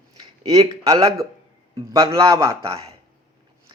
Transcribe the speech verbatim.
एक अलग बदलाव आता है।